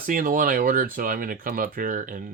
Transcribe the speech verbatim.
seeing the one I ordered, so I'm going to come up here and